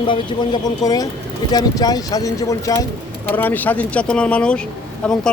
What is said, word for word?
ভাবে জীবনযাপন করে এটা আমি চাই, স্বাধীন জীবন চাই, কারণ আমি স্বাধীন চেতনার মানুষ এবং